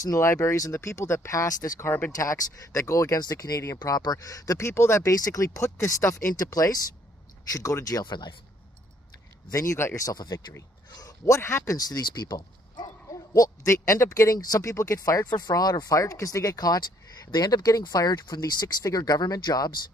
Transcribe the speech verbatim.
in the libraries and the people that pass this carbon tax that go against the Canadian proper, the people that basically put this stuff into place, should go to jail for life. Then you got yourself a victory. What happens to these people? Well, they end up getting, some people get fired for fraud or fired because they get caught. They end up getting fired from these six-figure government jobs.